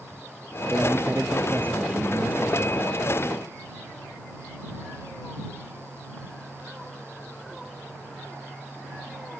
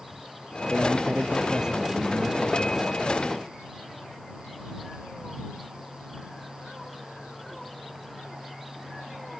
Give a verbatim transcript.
Kaya mencari podcast